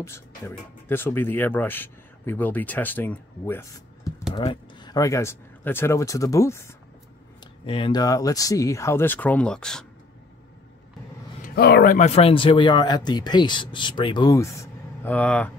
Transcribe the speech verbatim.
Oops, there we go. This will be the airbrush we will be testing with. All right. All right, guys, let's head over to the booth and uh, let's see how this chrome looks. All right, my friends, here we are at the Pace Spray booth. Uh,